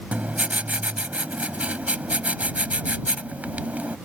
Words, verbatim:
(no speech)